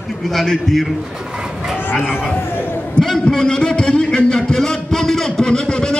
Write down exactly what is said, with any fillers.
Vous allez dire à la fin.